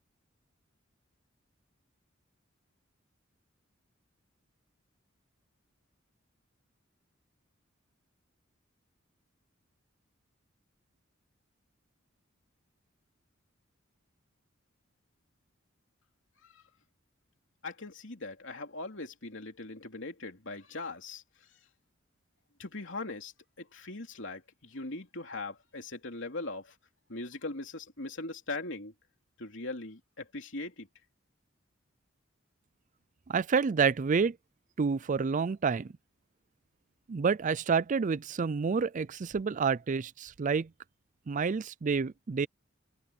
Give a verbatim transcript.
I can see that. I have always been a little intimidated by jazz. To be honest, it feels like you need to have a certain level of musical mis- misunderstanding to really appreciate it. I felt that way too for a long time, but I started with some more accessible artists like Miles Dav- Davis.